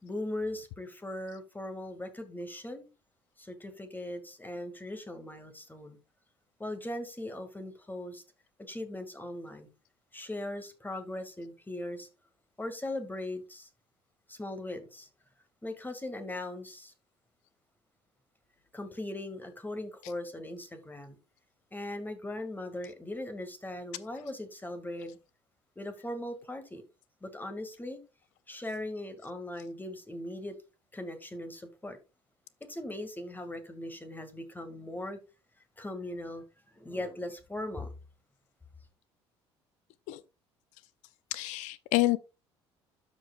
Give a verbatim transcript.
Boomers prefer formal recognition, certificates, and traditional milestone, while Gen Z often posts achievements online, shares progress with peers, or celebrates small wins. My cousin announced completing a coding course on Instagram, and my grandmother didn't understand why was it celebrated with a formal party. But honestly, sharing it online gives immediate connection and support. It's amazing how recognition has become more communal yet less formal. And